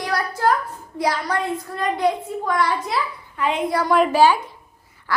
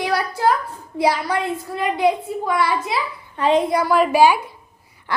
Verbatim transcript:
এই বাচ্চা যে আমার স্কুলের ড্রেসই পরা আছে আর এই যে আমার ব্যাগ